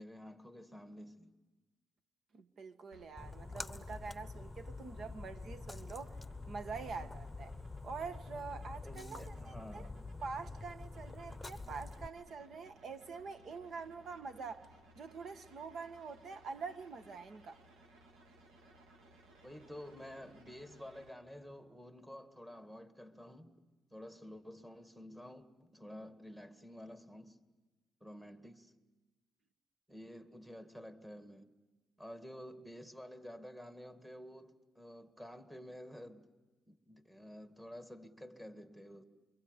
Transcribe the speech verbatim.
मेरे आंखों के सामने से। बिल्कुल यार, मतलब उनका गाना सुन के तो तुम जब मर्जी सुन लो, मज़ा ही आ जाता है। और आजकल ना जैसे हाँ इतने फास्ट गाने चल रहे हैं, इतने फास्ट गाने चल रहे हैं, ऐसे में इन गानों का मज़ा, जो थोड़े स्लो गाने होते हैं, अलग ही मज़ा है इनका। वही तो, मैं बेस वाले गाने जो वो उनको थोड़ा अवॉइड करता हूँ, थोड़ा स्लो सॉन्ग सुनता हूँ, थोड़ा रिलैक्सिंग वाला सॉन्ग्स, रोमांटिक्स, ये मुझे अच्छा लगता है मैं। और जो बेस वाले ज्यादा गाने होते हैं वो अ, कान पे में अ, थोड़ा सा दिक्कत कर देते हैं वो।